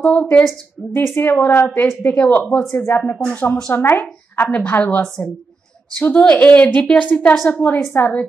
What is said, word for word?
প্রথম টেস্ট দিছি, ওরা টেস্ট দেখে বলছে যে আপনি কোনো সমস্যা নাই, আপনি ভালো আছেন। শুধু এই ডিপিআরসিতে আসার পরে স্যার